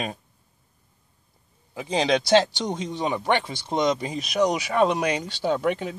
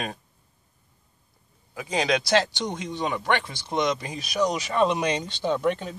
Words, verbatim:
Again, that tattoo, he was on a Breakfast Club and he showed Charlemagne. He started breaking it